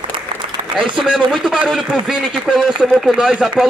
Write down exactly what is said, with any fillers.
É isso mesmo, muito barulho pro Vini que colou, somou com nós, Apolo